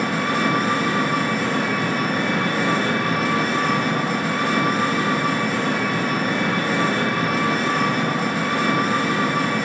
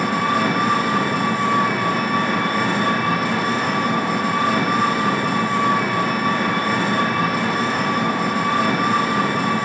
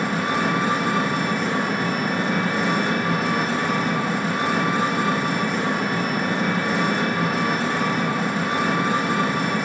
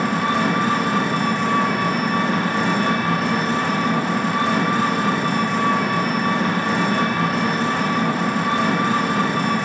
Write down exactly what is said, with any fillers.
(no speech)